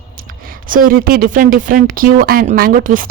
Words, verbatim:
so ಈ ರೀತಿ different different Q and mango twist